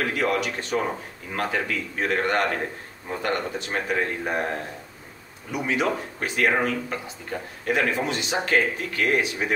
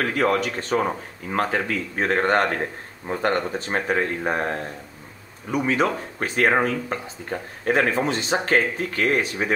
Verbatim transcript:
quelli di oggi che sono in Mater B biodegradabile, in modo tale da poterci mettere il l'umido. Questi erano in plastica ed erano i famosi sacchetti che si vedevano